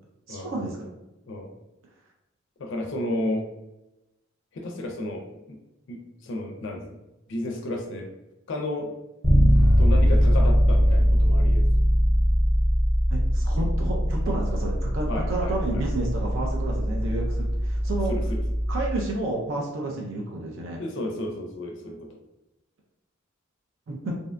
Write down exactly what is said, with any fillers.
そうなんですか？うん。だからその、下手すりゃその、んんその、なんずビジネスクラスで、他の隣が鷹だったみたいなこともあり得る。え、ほんとほほんとなんですか？それ。鷹はい鷹のためにはいはい。ビジネスとかファーストクラス全然予約するって。その、するするする。飼い主もファーストクラスにいるってことですよね？で、そうですそうですそうです。そういうそういうこと。